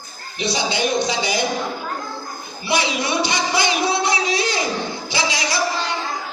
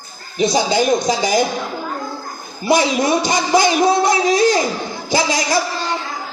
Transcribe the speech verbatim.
อยู่สั้นไหนลูกสั้นไหนไม่รู้ท่านไม่รู้ไม่มีท่านไหนครับ